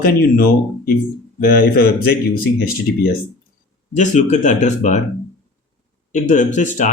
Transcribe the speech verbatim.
can you know if, uh, if a website using H T T P S? Just look at the address bar. If the website starts